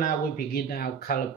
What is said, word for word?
Now we begin our color